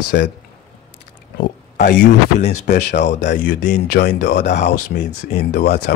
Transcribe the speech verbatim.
said, are you feeling special that you didn't join the other housemates in the WhatsApp